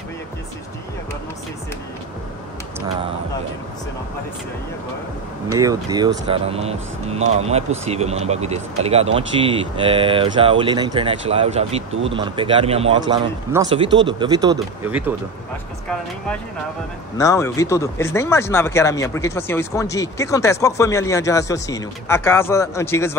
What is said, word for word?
Foi aqui esses dias, agora não sei se ele ah, tá vindo, você não aparecer aí agora. Meu Deus, cara, não, não, não é possível, mano, um bagulho desse, tá ligado? Ontem é, eu já olhei na internet lá, eu já vi tudo, mano. Pegaram minha moto lá no... Nossa, eu vi tudo, eu vi tudo, eu vi tudo. Acho que os caras nem imaginavam, né? Não, eu vi tudo. Eles nem imaginavam que era minha, porque, tipo assim, eu escondi. O que acontece? Qual que foi a minha linha de raciocínio? A casa antiga